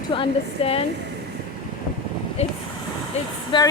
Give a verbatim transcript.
to understand. It's it's very